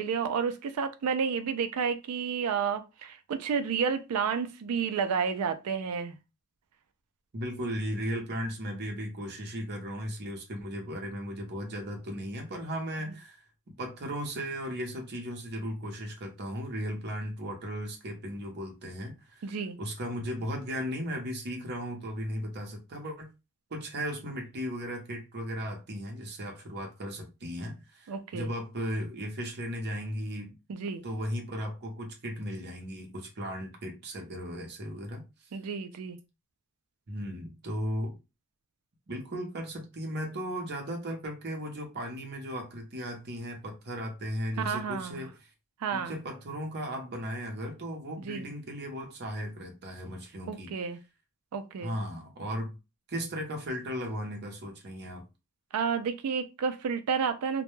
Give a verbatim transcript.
लिया और उसके साथ मैंने ये भी देखा है कि अ, कुछ रियल प्लांट्स भी लगाए जाते हैं। बिल्कुल, ये रियल प्लांट्स मैं भी अभी कोशिश ही कर रहा हूँ, इसलिए उसके मुझे बारे में मुझे बहुत ज्यादा तो नहीं है, पर हाँ मैं पत्थरों से और ये सब चीजों से जरूर कोशिश करता हूँ। रियल प्लांट वाटर स्केपिंग जो बोलते हैं, जी। उसका मुझे बहुत ज्ञान नहीं, मैं अभी सीख रहा हूँ तो अभी नहीं बता सकता, बट कुछ है उसमें, मिट्टी वगैरह किट वगैरह आती हैं जिससे आप शुरुआत कर सकती हैं। ओके। जब आप ये फिश लेने जाएंगी जी। तो वहीं पर आपको कुछ किट मिल जाएंगी, कुछ प्लांट किट्स वगैरह वैसे वगैरह। जी जी। हम्म तो बिल्कुल कर सकती है। मैं तो ज्यादातर करके वो जो पानी में जो आकृतियां आती हैं, पत्थर आते हैं, हाँ जैसे कुछ हाँ नीचे हाँ। पत्थरों का आप बनाएं अगर, तो वो जी। ब्रीडिंग के लिए बहुत सहायक रहता है मछलियों की। Okay okay. हाँ, और किस तरह का फिल्टर लगवाने का सोच रही हैं आप? आ, देखिए, एक फिल्टर आता है ना